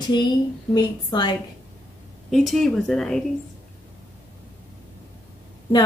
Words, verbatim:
T meets like, E T was in the eighties?